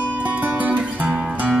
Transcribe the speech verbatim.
(no speech)